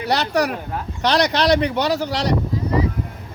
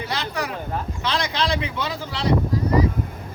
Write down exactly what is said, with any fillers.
లేస్తాను కాలే కాలే మీకు బోనస్ రాలే